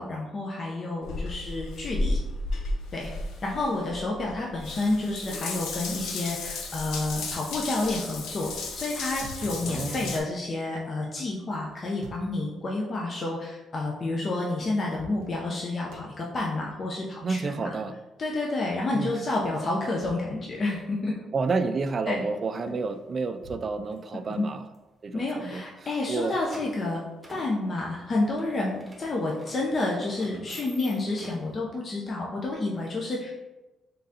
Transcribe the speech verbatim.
然后还有就是距离，对。然后我的手表它本身就是还有跟一些呃跑步教练合作，所以它有免费的这些呃计划，可以帮你规划说，呃，比如说你现在的目标是要跑一个半马，或是跑那挺全马，好的。对对对，然后你就嗯。照表操课这种感觉，哦，那你厉害了，我对。我还没有没有做到能跑半马那种没有，程度。哎，说到我这个半马，很多人在我真的就是训练之前，我都不知道，我都以为就是